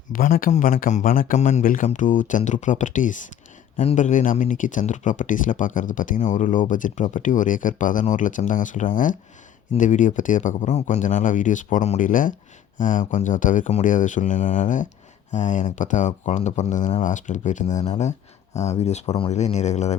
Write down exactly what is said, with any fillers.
வணக்கம் வணக்கம் வணக்கம் and welcome to Chandru properties. நண்பர்களே, நாம் இன்றைக்கி சந்துரு ப்ராப்பர்ட்டிஸில் பார்க்குறது பார்த்திங்கன்னா ஒரு லோ பட்ஜெட் ப்ராப்பர்ட்டி. ஒரு ஏக்கர் பதினோரு லட்சம் தாங்க சொல்கிறாங்க. இந்த வீடியோ பற்றி தான் பார்க்க போகிறோம். கொஞ்சம் நாளாக வீடியோஸ் போட முடியல, கொஞ்சம் தவிர்க்க முடியாத சூழ்நிலைனால, எனக்கு பார்த்தா குழந்த பிறந்ததுனால ஹாஸ்பிட்டல் போயிட்டு இருந்ததுனால வீடியோஸ் போட முடியல. இன்னும் ரெகுலராக